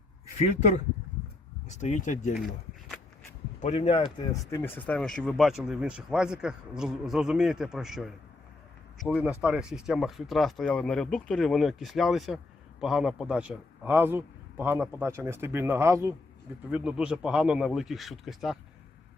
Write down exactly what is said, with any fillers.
Фільтр стоїть віддільно. Порівняйте з тими системами, що ви бачили в інших вазиках, зрозумієте, про що я. Коли на старих системах фільтра стояли на редукторі, вони окислялися, погана подача газу, погана подача нестабільного газу, відповідно дуже погано на великих швидкостях